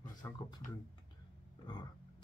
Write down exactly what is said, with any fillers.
쌍꺼풀은 어,